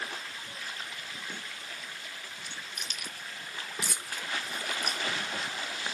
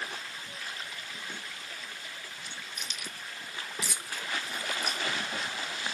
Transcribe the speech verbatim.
(no speech)